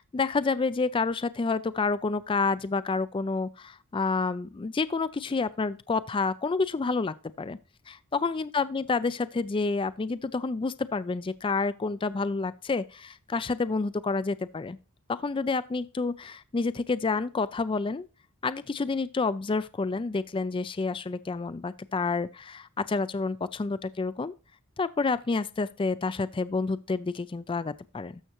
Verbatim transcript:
দেখা যাবে যে কারো সাথে হয়তো কারো কোনো কাজ বা কারো কোনো আম যেকোনো কিছুই আপনার কথা, কোনো কিছু ভালো লাগতে পারে। তখন কিন্তু আপনি তাদের সাথে যেয়ে আপনি কিন্তু তখন বুঝতে পারবেন যে কার কোনটা ভালো লাগছে, কার সাথে বন্ধুত্ব করা যেতে পারে। তখন যদি আপনি একটু নিজে থেকে যান, কথা বলেন, আগে কিছুদিন একটু অবজার্ভ করলেন, দেখলেন যে সে আসলে কেমন বা কে তার আচার-আচরণ পছন্দটা কিরকম। তারপরে আপনি আস্তে, আস্তে তার সাথে বন্ধুত্বের দিকে কিন্তু আগাতে পারেন।